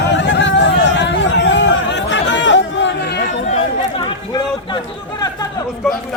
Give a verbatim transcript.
उसको